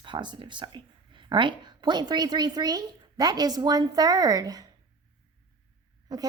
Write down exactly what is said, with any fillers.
positive, sorry. All right, zero point three three three, that is one third.